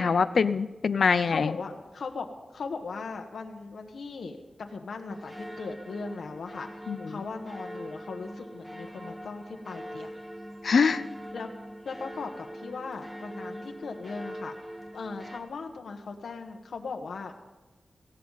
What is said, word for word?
ถามว่าเป็นเป็นมายังไงเขาบอกว่าเขาบอกเขาบอกว่าวันวันที่กลับถึงบ้านหลังจากที่เกิดเรื่องแล้วอะค่ะเขาว่านอนอยู่แล้วเขารู้สึกเหมือนมีคนมาจ้องที่ปลายเตียงแล้วแล้วประกอบกับที่ว่าวันนั้นที่เกิดเรื่องค่ะเอ่อชาวบ้านตรงนั้นเขาแจ้งเขาบอกว่า